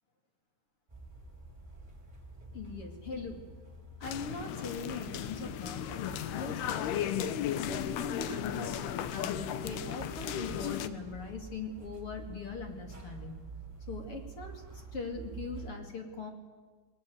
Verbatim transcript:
Yes, hey, look, I'm not saying exams are bad. Those are they often involve memorizing over real understanding. So exams still gives us a